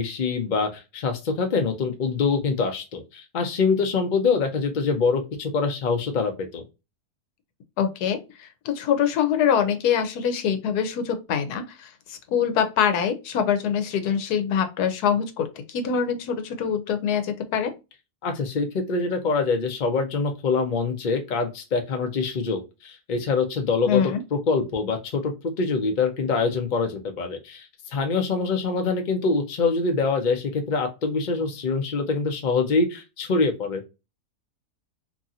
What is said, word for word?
কৃষি বা স্বাস্থ্য খাতে নতুন উদ্যোগও কিন্তু আসতো। আর সীমিত সম্পদেও দেখা যেত যে বড় কিছু করার সাহসও তারা পেত। ওকে। তো ছোট শহরের অনেকেই আসলে সেইভাবে সুযোগ পায় না। স্কুল বা পাড়ায় সবার জন্য সৃজনশীল ভাবটা সহজ করতে কি ধরনের ছোট, ছোট উদ্যোগ নেয়া যেতে পারে? আচ্ছা, সেই ক্ষেত্রে যেটা করা যায় যে সবার জন্য খোলা মঞ্চে কাজ দেখানোর যে সুযোগ, এছাড়া হচ্ছে দলগত হুম। প্রকল্প বা ছোট প্রতিযোগিতার কিন্তু আয়োজন করা যেতে পারে। স্থানীয় সমস্যা সমাধানে কিন্তু উৎসাহ যদি দেওয়া যায় সেক্ষেত্রে আত্মবিশ্বাস ও সৃজনশীলতা কিন্তু সহজেই ছড়িয়ে পড়ে।